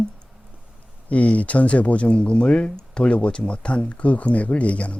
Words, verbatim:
이 전세보증금을 돌려보지 못한 그 금액을 얘기하는